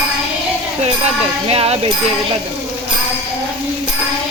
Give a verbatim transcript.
Tara, Badal. May aabe, Jerry, Badal.